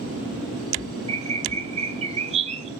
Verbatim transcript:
(no speech)